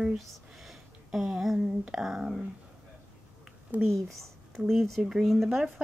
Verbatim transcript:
and um, leaves. The leaves are green. The butterfly